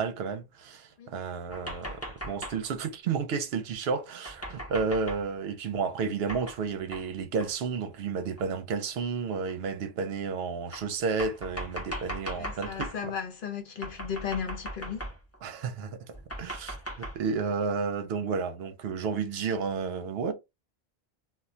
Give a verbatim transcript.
quand même. Euh, bon, c'était le seul truc qui me manquait, c'était le t-shirt. Euh, et puis bon, après évidemment, tu vois, il y avait les, les caleçons. Donc lui, il m'a dépanné en caleçon, euh, il m'a dépanné en chaussettes, euh, il m'a dépanné en Ouais, plein de ça, trucs, ça quoi. va, ça va qu'il ait pu te dépanner un petit peu, oui. Et euh, donc voilà. Donc euh, j'ai envie de dire, euh, ouais.